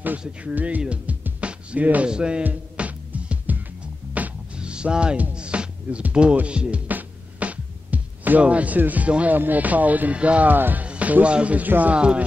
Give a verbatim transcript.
First the creator. See yeah. what I'm saying? Science is bullshit. Yo, scientists don't have more power than God. So why is it trying?